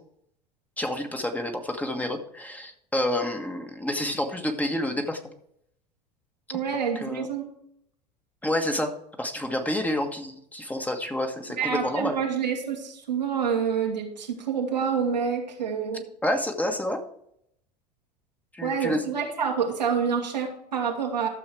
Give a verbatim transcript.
qui en ville peut s'avérer parfois très onéreux, hem, nécessite en plus de payer le déplacement. Ouais, la Donc heu, livraison. ouais, c'est ça, parce qu'il faut bien payer les gens qui qui font ça, tu vois? C'est c'est Mais complètement après, normal. moi, je laisse aussi souvent, heu, des petits pourboires aux mecs, heu Ouais, c'est ouais, c'est vrai? Tu tu Ouais, c'est laisses vrai que ça re ça revient cher par rapport à